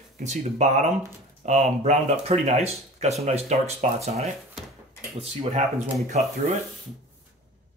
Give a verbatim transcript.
You can see the bottom um, browned up pretty nice. Got some nice dark spots on it. Let's see what happens when we cut through it.